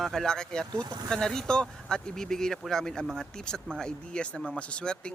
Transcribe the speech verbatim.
mga kalaki. Kaya tutok ka na rito at ibibigay na po namin ang mga tips at mga ideas ng mga masuswerteng